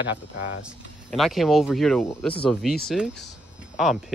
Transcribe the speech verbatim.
I'd have to pass. And I came over here to, this is a V six? I'm pissed.